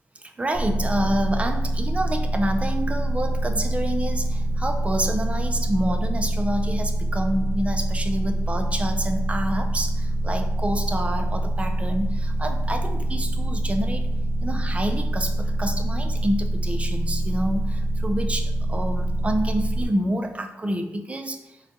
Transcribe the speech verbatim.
Right, uh, and you know, like another angle worth considering is how personalized modern astrology has become, you know, especially with birth charts and apps like CoStar or the Pattern. Uh, I think these tools generate, you know, highly cus- customized interpretations, you know, through which um, one can feel more accurate because